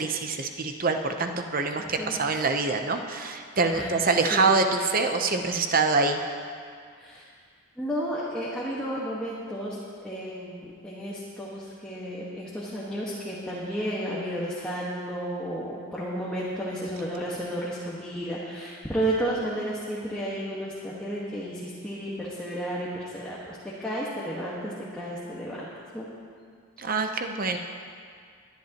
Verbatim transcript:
crisis espiritual por tantos problemas que han pasado en la vida, ¿no? ¿Te, te has alejado de tu fe o siempre has estado ahí? No, eh, ha habido momentos en, en, estos que, en estos años que también ha habido desánimo, por un momento a veces una oración no respondida, pero de todas maneras siempre hay una estrategia de que insistir y perseverar y perseverar. Pues te caes, te levantas, te caes, te levantas, ¿no? Ah, qué bueno.